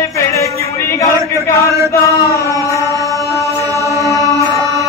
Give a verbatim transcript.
ਭੇੜੇ ਕਿਉਂ ਨਹੀਂ ਗਲਕ ਕਰਦਾ।